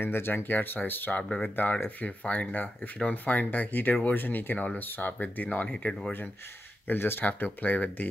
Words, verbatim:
in the junkyard, so I swapped with that. If you find uh, if you don't find a heated version, you can always swap with the non-heated version. You'll just have to play with the